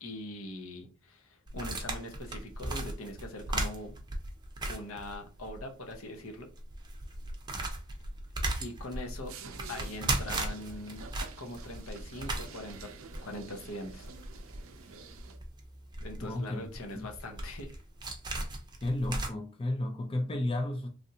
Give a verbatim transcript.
y un examen específico donde tienes que hacer como una obra, por así decirlo, y con eso ahí entran como treinta y cinco, cuarenta, cuarenta estudiantes. Entonces okay. La reducción es bastante. Qué loco, qué loco, qué peleados